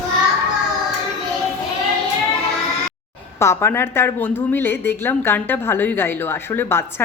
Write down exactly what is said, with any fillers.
পাপান আর তার বন্ধু মিলে দেখলাম গানটা ভালোই গাইলো। আসলে বাচ্চা